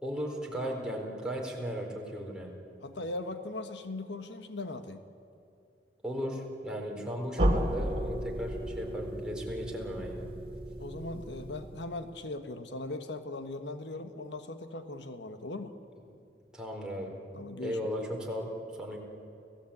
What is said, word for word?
Olur gayet yani gayet işime yarar çok iyi olur yani. Hatta eğer vaktin varsa şimdi konuşayım, şimdi hemen atayım. Olur yani şu an boş bende ama tekrar şey yaparım iletişime geçerim hemen ya. O zaman e, ben hemen şey yapıyorum, sana web sayfalarını yönlendiriyorum. Ondan sonra tekrar konuşalım Ahmet, olur mu? Tamamdır abi. Tamam, görüşürüz. Eyvallah çok sağ ol. Sonra